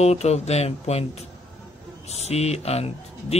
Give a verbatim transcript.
both of them, point C and D,